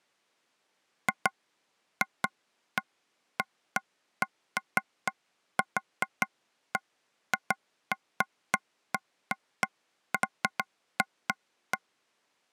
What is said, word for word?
(no speech)